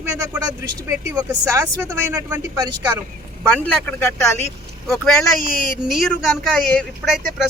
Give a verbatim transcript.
మీద కూడా దృష్టి పెట్టి ఒక శాశ్వతమైనటువంటి పరిష్కారం, బండ్లు ఎక్కడ కట్టాలి, ఒకవేళ ఈ నీరు కనుక ఎప్పుడైతే